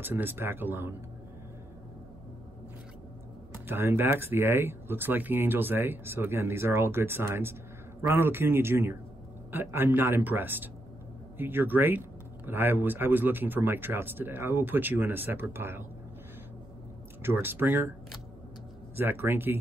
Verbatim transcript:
in this pack alone. Diamondbacks, the A, looks like the Angels A. So again, these are all good signs. Ronald Acuna Junior I, I'm not impressed. You're great, but I was I was looking for Mike Trouts today. I will put you in a separate pile. George Springer, Zach Greinke,